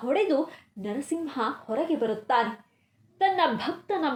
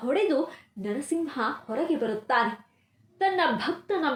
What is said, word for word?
ಹೊಡೆದು ನರಸಿಂಹ ಹೊರಗೆ ಬರುತ್ತಾನೆ. ತನ್ನ ಭಕ್ತನ